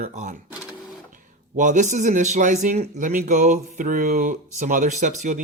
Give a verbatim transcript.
on. While this is initializing, let me go through some other steps you'll need.